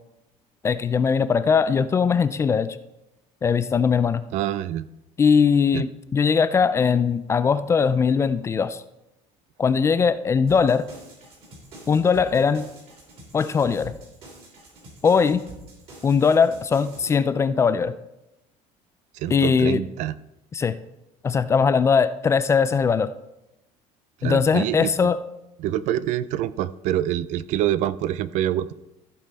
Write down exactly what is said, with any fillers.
X, yo me vine para acá. Yo estuve un mes en Chile, de hecho, eh, visitando a mi hermano. Ah, ya, ya. Y yo llegué acá en agosto de dos mil veintidós. Cuando yo llegué, el dólar, un dólar eran ocho bolívares. Hoy, un dólar son ciento treinta bolívares. Y Ciento treinta. sí, o sea, estamos hablando de trece veces el valor. Claro. Entonces, Oye, y eso, disculpa que te interrumpa, pero el, el kilo de pan, por ejemplo, ¿ya cuánto?